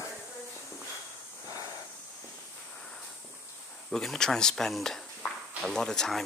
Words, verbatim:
We're going to try and spend a lot of time